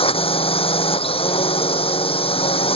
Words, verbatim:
(no speech)